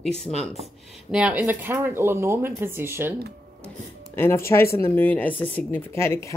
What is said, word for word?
this month. Now, in the current Lenormand position, and I've chosen the moon as a significator